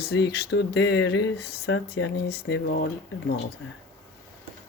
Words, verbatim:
Siehst du, der ist Satyanis Neval Morde.